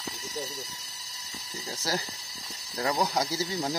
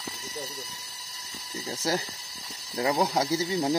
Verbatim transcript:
ঠিক আছে দেখাবো আগে দিবি মানে